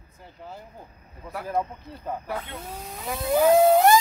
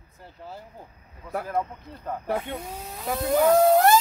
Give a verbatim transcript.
Se já eu vou. Eu vou acelerar um pouquinho, tá? Tá, tá filmando.